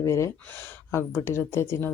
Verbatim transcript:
ಬೇರೆ ಆಗಿಬಿಟ್ಟಿರುತ್ತೆ ತಿನ್ನೋದು.